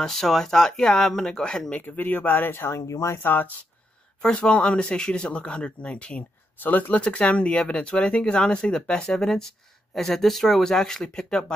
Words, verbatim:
Uh, so I thought, yeah, I'm going to go ahead and make a video about it, telling you my thoughts. First of all, I'm going to say she doesn't look one hundred nineteen. So let's, let's examine the evidence. What I think is honestly the best evidence is that this story was actually picked up by